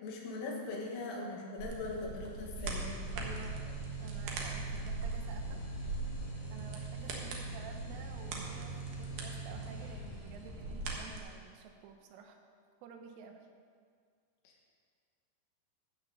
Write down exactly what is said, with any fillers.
مش مناسبة ليها أو مش مناسبة لفترتها السنية. أيوه، أنا أنتِ محتاجة سقفة؟ أنا محتاجة أشوف الكلام ده وشوية بودكاست أو حاجة لإن بجد بتدّي كلام شابوه بصراحة، فخورة بيكِ أوي.